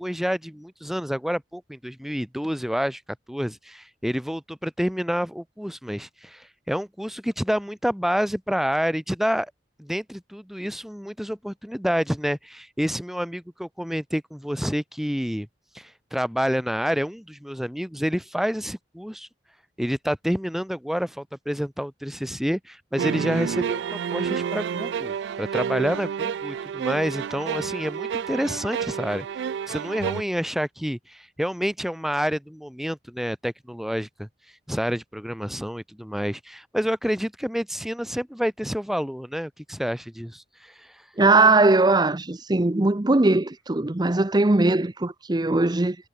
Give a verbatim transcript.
depois já de muitos anos, agora há pouco, em dois mil e doze, eu acho, quatorze, ele voltou para terminar o curso, mas é um curso que te dá muita base para a área e te dá, dentre tudo isso, muitas oportunidades, né? Esse meu amigo que eu comentei com você que trabalha na área, um dos meus amigos, ele faz esse curso, ele está terminando agora, falta apresentar o T C C, mas ele já recebeu propostas para Google, para trabalhar na Google e tudo mais. Então, assim, é muito interessante essa área. Você não errou em achar que realmente é uma área do momento, né, tecnológica, essa área de programação e tudo mais. Mas eu acredito que a medicina sempre vai ter seu valor, né? O que que você acha disso? Ah, eu acho, assim, muito bonito e tudo, mas eu tenho medo, porque hoje